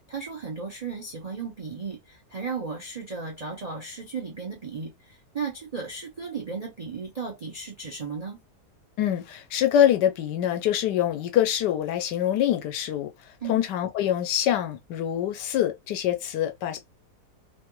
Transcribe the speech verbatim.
他说很多诗人喜欢用比喻，还让我试着找找诗句里边的比喻。那这个诗歌里边的比喻到底是指什么呢？嗯，诗歌里的比喻呢，就是用一个事物来形容另一个事物，通嗯，常会用像、如、似这些词把